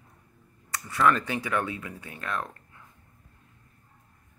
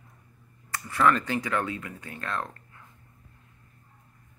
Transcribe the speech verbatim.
I'm trying to think, did I leave anything out?